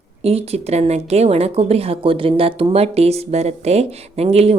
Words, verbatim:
ಈ ಚಿತ್ರಾನ್ನಕ್ಕೆ ಒಣ ಕೊಬ್ಬರಿ ಹಾಕೋದ್ರಿಂದ ತುಂಬ ಟೇಸ್ಟ್ ಬರುತ್ತೆ. ನನಗಿಲ್ಲಿ